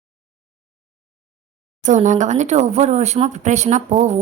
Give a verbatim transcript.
So நாங்க வந்துட்டு ஒவ்வொரு வருஷமும் ப்ரிப்பரேஷனா போவோம்.